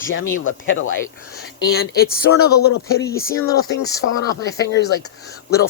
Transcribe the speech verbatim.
gemmy lepidolite. And it's sort of a little pity. You see little things falling off my fingers, like little